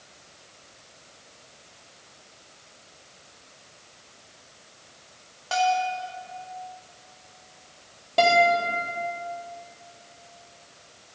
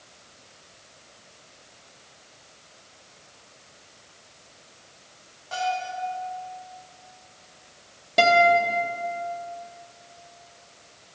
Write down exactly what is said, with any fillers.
(no speech)